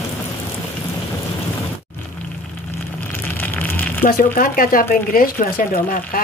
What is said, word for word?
Masukkan kacang Inggris dua sendok makan.